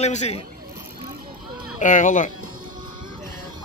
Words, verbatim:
Let me see. All right, hold on.